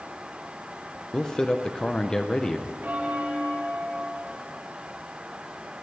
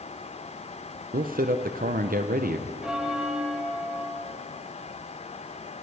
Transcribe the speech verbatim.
We'll fit up the car and get ready.